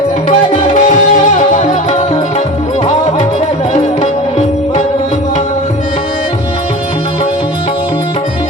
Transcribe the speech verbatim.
(no speech)